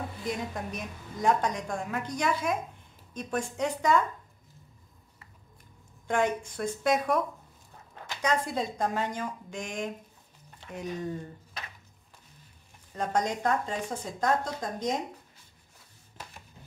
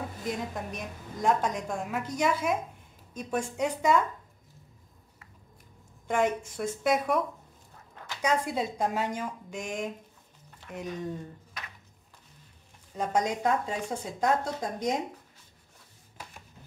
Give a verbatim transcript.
Viene también la paleta de maquillaje. Y pues esta trae su espejo casi del tamaño de el, la paleta. Trae su acetato también.